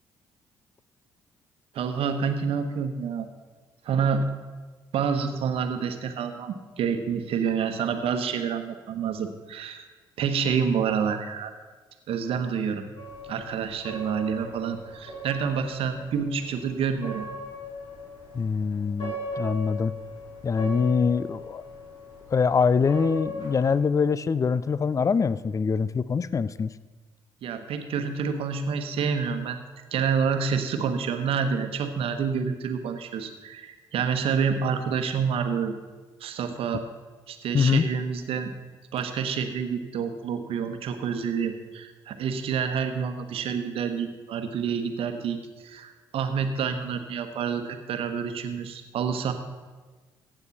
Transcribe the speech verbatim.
Talha kanki ne yapıyorsun ya? Sana bazı konularda destek almam gerektiğini hissediyorum. Yani sana bazı şeyler anlatmam lazım. Pek şeyim bu aralar ya. Özlem duyuyorum. Arkadaşlarıma, aileme falan. Nereden baksan bir buçuk yıldır görmüyorum. Hmm, anladım. Yani e, aileni genelde böyle şey görüntülü falan aramıyor musun? Peki görüntülü konuşmuyor musunuz? Ya pek görüntülü konuşmayı sevmiyorum ben. Genel olarak sesli konuşuyorum. Nadir, çok nadir görüntülü konuşuyoruz. Ya mesela benim arkadaşım vardı Mustafa. İşte Hı hı. şehrimizden başka şehre gitti, okul okuyor. Onu çok özledim. Eskiden her gün onunla dışarı giderdik, nargileye giderdik. Ahmet'le aynılarını yapardık hep beraber üçümüz. Halı saha